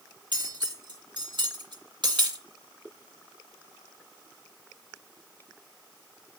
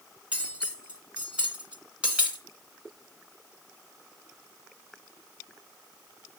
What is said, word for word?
(no speech)